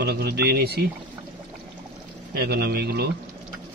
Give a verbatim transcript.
ভালো করে ধুয়ে নিয়েছি। এখন আমি এগুলো